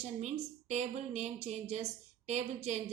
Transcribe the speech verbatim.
means table name changes, table changes